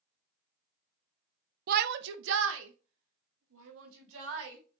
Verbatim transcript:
Why won't you die? Why won't you die?